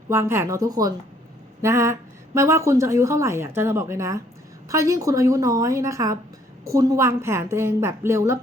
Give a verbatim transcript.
วางแผนเอาทุกคนนะคะไม่ว่าคุณจะอายุเท่าไหร่อ่ะจะจะบอกเลยนะถ้ายิ่งคุณอายุน้อยนะครับคุณวางแผนตัวเองแบบเร็วและ